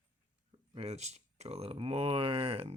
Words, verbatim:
Maybe let's go a little more, and